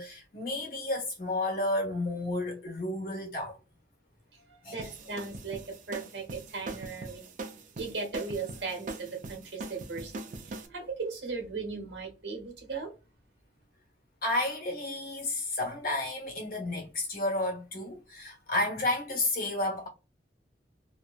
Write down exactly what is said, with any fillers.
Maybe a smaller, more rural town. That sounds like a perfect itinerary. You get a real sense of the country's diversity. Have you considered when you might be able to go? Ideally, sometime in the next year or two, I'm trying to save up.